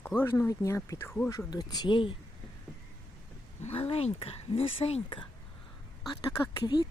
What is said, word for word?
Кожного дня підходжу до цієї маленька, низенька, а така квітка